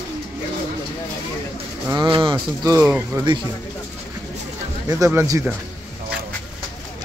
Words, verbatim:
Ah, son todos prodigios. Esta planchita.